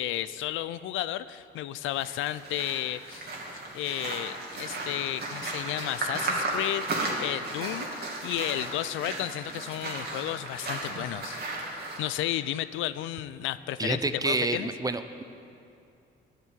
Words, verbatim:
eh, solo un jugador, me gusta bastante eh, este, ¿cómo se llama? Assassin's Creed, eh, Doom y el Ghost Recon. Siento que son juegos bastante buenos. No sé, dime tú alguna preferencia de juego que tienes. Bueno,